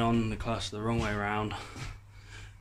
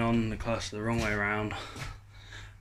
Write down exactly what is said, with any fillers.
on the cluster the wrong way around.